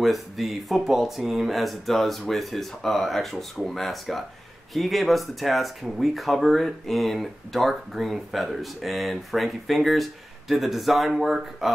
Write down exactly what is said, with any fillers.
with the football team as it does with his uh, actual school mascot. He gave us the task, can we cover it in dark green feathers? And Frankie Fingers did the design work. Uh,